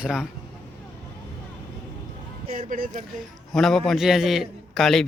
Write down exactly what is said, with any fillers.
ਹੁਣ ਆਪਾਂ ਪਹੁੰਚੇ ਹਾਂ ਜੀ ਕਾਲੀ